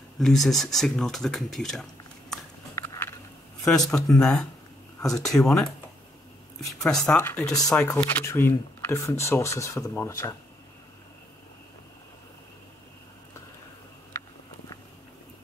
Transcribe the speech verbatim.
loses signal to the computer. First button there has a two on it. If you press that, it just cycles between different sources for the monitor.